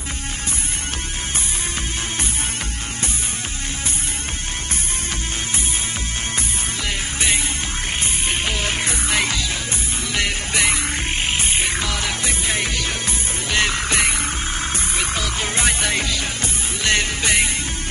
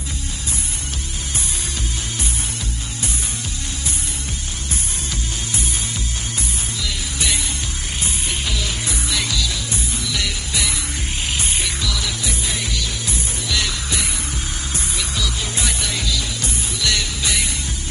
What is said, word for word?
(no speech)